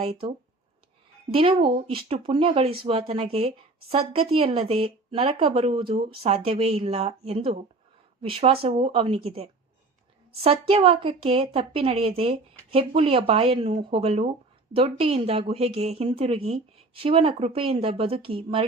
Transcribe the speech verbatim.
ಆಯಿತು. ದಿನವೂ ಇಷ್ಟು ಪುಣ್ಯ ಗಳಿಸುವ ತನಗೆ ಸದ್ಗತಿಯಲ್ಲದೆ ನರಕ ಬರುವುದು ಸಾಧ್ಯವೇ ಇಲ್ಲ ಎಂದು ವಿಶ್ವಾಸವೂ ಅವನಿಗಿದೆ. ಸತ್ಯವಾಕ್ಯಕ್ಕೆ ತಪ್ಪಿ ನಡೆಯದೆ ಹೆಬ್ಬುಲಿಯ ಬಾಯನ್ನು ಹೋಗಲು ದೊಡ್ಡಿಯಿಂದ ಗುಹೆಗೆ ಹಿಂತಿರುಗಿ ಶಿವನ ಕೃಪೆಯಿಂದ ಬದುಕಿ ಮರಳಿ